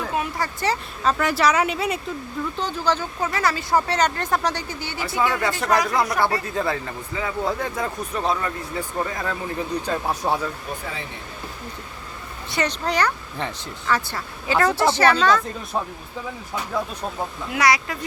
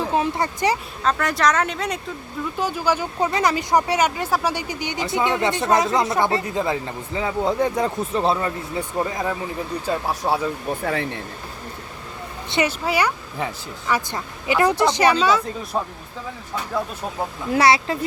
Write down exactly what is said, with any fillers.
কম থাকছে। আপনারা যারা নেবেন একটু দ্রুত যোগাযোগ করবেন। আমি শপের অ্যাড্রেস আপনাদেরকে দিয়ে দিচ্ছি। আমরা ব্যবসা ভাইদের আমরা কাপড় দিতে পারি না, বুঝলেন আপু? যারা খুচরো ঘরোয়া বিজনেস করে এরা মনে করেন দুই চার পাঁচশো হাজার বছর এরাই নেয়। শেষ ভাইয়া? হ্যাঁ শেষ। আচ্ছা, এটা হচ্ছে শ্যামা। এগুলো সবই বুঝতে পারলেন, সব দেওয়া তো সম্ভব না। না, একটা